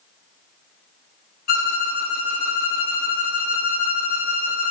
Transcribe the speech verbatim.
(no speech)